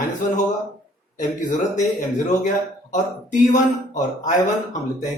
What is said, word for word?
minus one होगा, m की जरूरत नहीं, m जीरो हो गया, और टी वन और आई वन हम लेते हैं